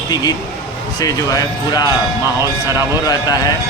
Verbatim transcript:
गीत से जो है पूरा माहौल सराबोर रहता है।